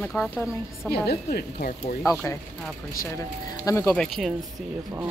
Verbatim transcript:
the car for me? Somebody? Yeah, they'll put it in the car for you. Okay, sure. I appreciate it. Let me go back here and see if um